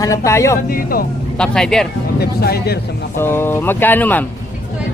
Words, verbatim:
Hanap tayo. Topsider. Topsider. So, magkano ma'am?